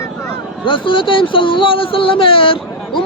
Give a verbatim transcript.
রাসূল কারীম সাল্লাল্লাহু আলাইহি সাল্লামের